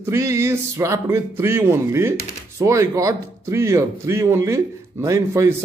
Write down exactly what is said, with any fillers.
three is swapped with three only. So I got three here. three only. nine five seven.